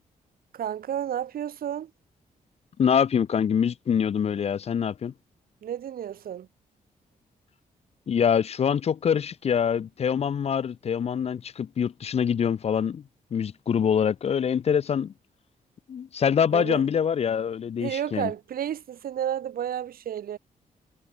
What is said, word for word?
Kanka ne yapıyorsun? Ne yapayım kanki? Müzik dinliyordum öyle ya. Sen ne yapıyorsun? Ne dinliyorsun? Ya şu an çok karışık ya. Teoman var. Teoman'dan çıkıp yurt dışına gidiyorum falan. Müzik grubu olarak. Öyle enteresan. Selda Bağcan Öyle. bile var ya. Öyle He, değişik yok yani. abi. Playlist'in senin herhalde bayağı bir şeyli.